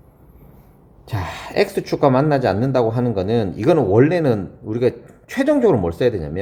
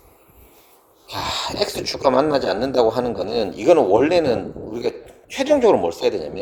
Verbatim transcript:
자, X축과 만나지 않는다고 하는 거는, 이거는 원래는 우리가 최종적으로 뭘 써야 되냐면